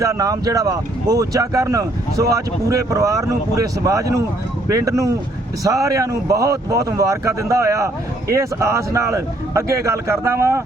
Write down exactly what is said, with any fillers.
ਦਾ ਨਾਮ ਜਿਹੜਾ ਵਾ ਉਹ ਉੱਚਾ ਕਰਨ। ਸੋ ਅੱਜ ਪੂਰੇ ਪਰਿਵਾਰ ਨੂੰ, ਪੂਰੇ ਸਮਾਜ ਨੂੰ, ਪਿੰਡ ਨੂੰ, ਸਾਰਿਆਂ ਨੂੰ ਬਹੁਤ ਬਹੁਤ ਮੁਬਾਰਕਾਂ ਦਿੰਦਾ ਹੋਇਆ ਇਸ ਆਸ ਨਾਲ ਅੱਗੇ ਗੱਲ ਕਰਦਾ ਵਾਂ।